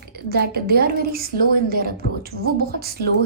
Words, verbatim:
that they are very slow in their approach. वो बहुत slow